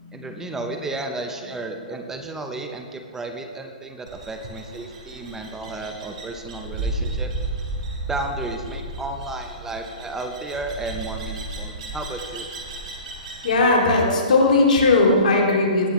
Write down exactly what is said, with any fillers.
And you know, in the end, I share intentionally and keep private anything that affects my safety, mental health, or personal relationship. Boundaries make online life healthier and more meaningful. How about you? Yeah, that's totally true. I agree with